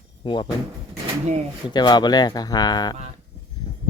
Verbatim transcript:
หัวเพิ่นมีแต่ว่าบ่แรกก็หา